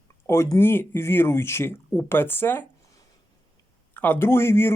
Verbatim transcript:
Одні віруючі УПЦ, а другі віруючі